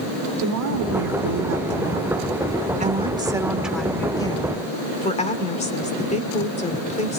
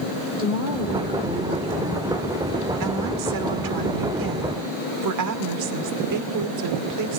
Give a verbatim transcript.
Tomorrow we're going to go to Ellen set on fire again, for Abner says the big woods are the place